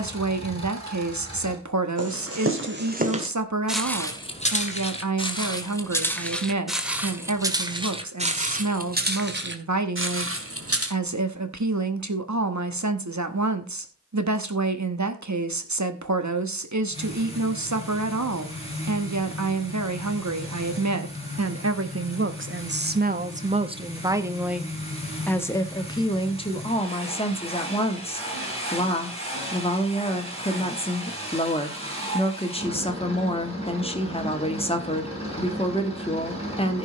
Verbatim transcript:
The best way in that case, said Porthos, is to eat no supper at all. And yet I am very hungry, I admit, and everything looks and smells most invitingly, as if appealing to all my senses at once. The best way in that case, said Porthos, is to eat no supper at all. And yet I am very hungry, I admit, and everything looks and smells most invitingly, as if appealing to all my senses at once. La La Valliere could not sink lower, nor could she suffer more than she had already suffered, before ridicule, and